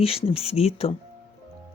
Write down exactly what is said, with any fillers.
успішним світом.